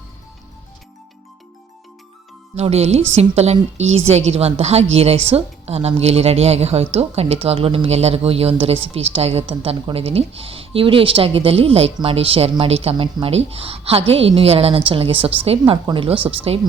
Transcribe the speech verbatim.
ನೋಡಿ ಅಲ್ಲಿ simple and ಈಸಿಯಾಗಿರುವಂತಹ ghee rice ನಮಗೆ ಇಲ್ಲಿ ರೆಡಿಯಾಗಿ ಹೋಯಿತು. ಖಂಡಿತವಾಗ್ಲೂ ನಿಮಗೆಲ್ಲರಿಗೂ ಈ ಒಂದು ರೆಸಿಪಿ ಇಷ್ಟ ಆಗಿರುತ್ತೆ ಅಂತ ಅಂದ್ಕೊಂಡಿದ್ದೀನಿ. ಈ ವಿಡಿಯೋ ಇಷ್ಟ ಆಗಿದ್ದಲ್ಲಿ ಲೈಕ್ ಮಾಡಿ, ಶೇರ್ ಮಾಡಿ, ಕಮೆಂಟ್ ಮಾಡಿ. ಹಾಗೆ ಇನ್ನೂ ಯಾರು ನನ್ನ ಚಾನಲ್ಗೆ ಸಬ್ಸ್ಕ್ರೈಬ್ ಮಾಡ್ಕೊಂಡಿಲ್ವೋ ಸಬ್ಸ್ಕ್ರೈಬ್